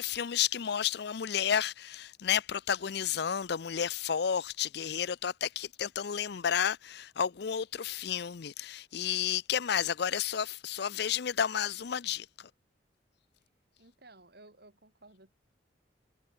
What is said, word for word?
filmes que mostram a mulher, né, protagonizando, a mulher forte, guerreira. Eu estou até aqui tentando lembrar algum outro filme. E que mais? Agora é sua, sua vez de me dar mais uma dica. Então, eu, eu concordo